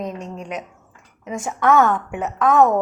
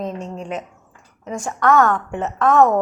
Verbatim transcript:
മീനിങ്ങിൽ എന്ന് വെച്ചാൽ ആ ആപ്പിള് ആ